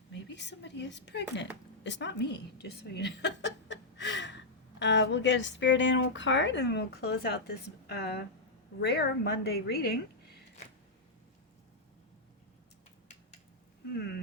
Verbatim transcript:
maybe somebody is pregnant. It's not me, just so you know. uh, we'll get a spirit animal card and we'll close out this uh, rare Monday reading. Hmm.